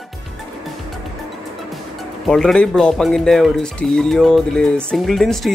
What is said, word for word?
already ബ്ലോപ്പങ്ങിൻ്റെ ഒരു stereo ഇതിൽ single didn't stereo